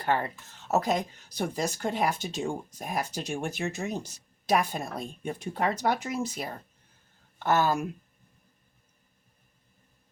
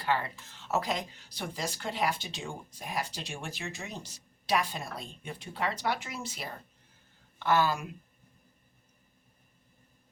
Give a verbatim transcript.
card. Okay, so this could have to do have to do with your dreams. Definitely. You have two cards about dreams here. Um,